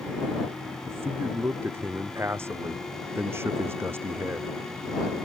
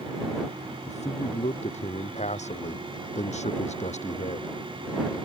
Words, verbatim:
Phoebe looked at him impassively, then shook his dusty head.